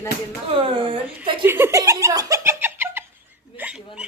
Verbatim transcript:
Itachi